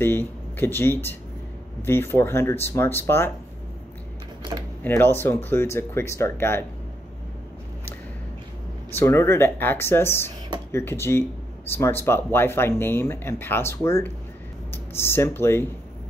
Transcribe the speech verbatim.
the Khajiit V four hundred Smart Spot, and it also includes a quick start guide. So in order to access your Khajiit Smart Spot Wi-Fi name and password, simply